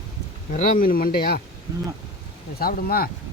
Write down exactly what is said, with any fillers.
வெறா மீன் மண்டையா? ஆமாம். சாப்பிடுமா?